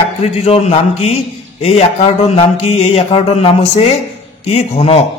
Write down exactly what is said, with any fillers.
আকৃতিৰ নাম কি এই আকাৰটোৰ নাম কি এই আকাৰটোৰ নাম হৈছে কি ঘনক